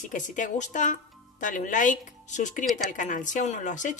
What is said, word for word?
Así que si te gusta, dale un like, suscríbete al canal si aún no lo has hecho.